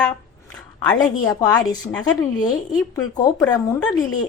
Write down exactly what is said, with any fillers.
அழகிய பாரிஸ் நகரிலே ஈப்பிள் கோபுர முன்றலிலே